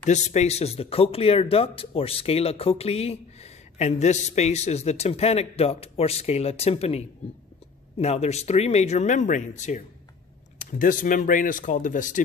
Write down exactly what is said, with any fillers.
This space is the cochlear duct, or scala cochleae, and this space is the tympanic duct, or scala tympani. Now, there's three major membranes here. This membrane is called the vestibular